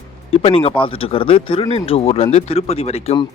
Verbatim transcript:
இப்போ நீங்கள் பார்த்துட்டு இருக்கிறது திருநின்றவூர்லேருந்து திருப்பதி வரைக்கும்